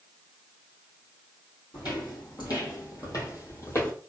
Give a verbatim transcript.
(no speech)